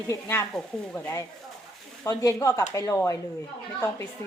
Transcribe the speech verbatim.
เหตุงานกับครูก็ได้ตอนเย็นก็เอากลับไปลอยเลยไม่ต้องไปซื้อ